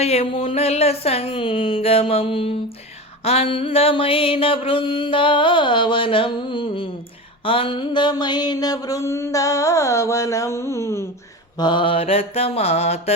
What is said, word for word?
యమునల సంగమం అందమైన బృందావనం అందమైన బృందావనం భారతమాత